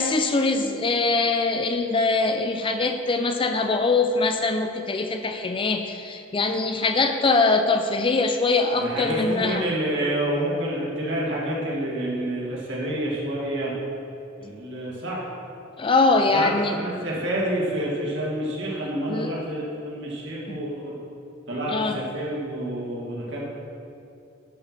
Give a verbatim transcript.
اكسسوارز، الحاجات مثلا ابو عوف مثلا ممكن تلاقيه فاتح هناك، يعني حاجات ترفيهيه شويه اكتر الحاجات وممكن منها. ال... وممكن تلاقي الحاجات ال... ال- الأثرية شوية، ال- صح. اه عارف يعني. عملت سفاري في في شرم الشيخ، أنا مرة رحت شرم الشيخ وطلعت اه. سفاري وركبت